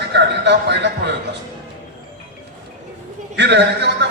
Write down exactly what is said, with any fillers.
काढीचा पहिला प्रयोग असतो. ही रॅली जेव्हा